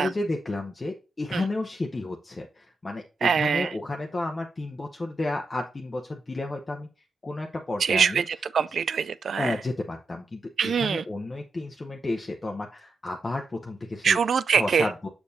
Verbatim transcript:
আ যে দেখলাম যে হুম। এখানেও সেটি হচ্ছে। মানে এখানে হ্যাঁ। ওখানে তো আমার তিন বছর দেয়া আর তিন বছর দিলে হয়তো আমি কোন একটা শেষ পর্যায়ে আমি হয়ে যেত, কমপ্লিট হয়ে যেত। হ্যাঁ, হ্যাঁ। যেতে পারতাম। কিন্তু এখানে হুম। অন্য একটি ইন্সট্রুমেন্ট এ এসে তো আমার আবার প্রথম থেকে সেই শুরু ছয় থেকে। সাত ব